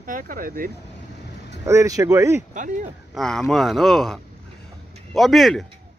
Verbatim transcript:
É, cara, é dele. Cadê ele? Chegou aí? Tá ali, ó. Ah, mano, ô. Ô, Bílio.